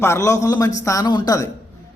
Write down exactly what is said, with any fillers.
పరలోకంలో మంచి స్థానం ఉంటుంది.